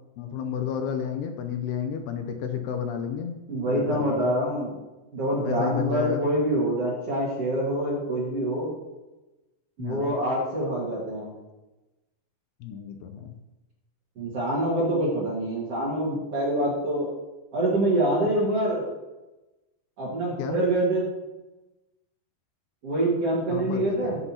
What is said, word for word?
अपना मुर्गा उर्गा ले आएंगे, पनीर ले आएंगे, पनीर टिक्का शिक्का बना लेंगे। वही तो मैं बता रहा हूँ। देखो पैसा भी बच जानवर जाएगा। कोई भी हो, चाहे चाहे शेर हो या कुछ भी हो, वो हाँ। आग से भाग जाते हैं। हाँ, ये तो है। इंसानों का तो कुछ पता नहीं है, इंसानों पहली बात तो। अरे तुम्हें याद है एक बार अपना क्या? किधर गए थे, वही कैंप करने कहाँ नहीं पर गए गए थे? थे?